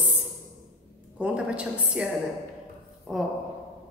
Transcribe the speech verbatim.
Conta pra tia Luciana. Ó.